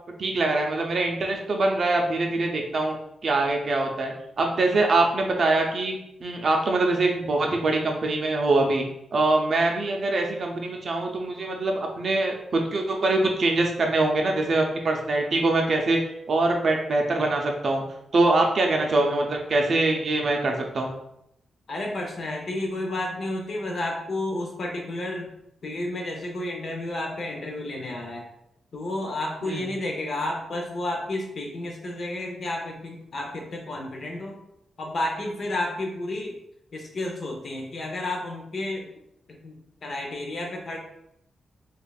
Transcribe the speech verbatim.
तो ठीक लग रहा है, मतलब मेरा इंटरेस्ट तो बन रहा है, अब धीरे धीरे देखता हूँ कि आगे क्या होता है। अब जैसे आपने बताया कि हम्म, आप तो मतलब जैसे एक बहुत ही बड़ी कंपनी में हो अभी, अ, मैं भी अगर ऐसी कंपनी में चाहूँ तो मुझे मतलब अपने खुद के ऊपर ही कुछ चेंजेस करने होंगे ना, जैसे अपनी पर्सनैलिटी को मैं कैसे और बेह- बेहतर बना सकता हूँ। तो आप क्या कहना चाहोगे, मतलब कैसे ये मैं कर सकता हूँ? अरे पर्सनैलिटी की कोई बात नहीं होती, बस आपको उस पर्टिकुलर फील्ड में, जैसे कोई इंटरव्यू आपका इंटरव्यू लेने आ रहा है, तो वो आपको ये नहीं हम्म। देखेगा, आप बस वो आपकी स्पीकिंग स्किल्स देखेगा कि आप इतनी- आप कितने कॉन्फिडेंट हो। और बाकी फिर आपकी पूरी स्किल्स होती हैं कि अगर आप उनके क्राइटेरिया पे खड़े